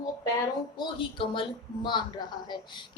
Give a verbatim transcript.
वो पैरों को ही कमल मान रहा है।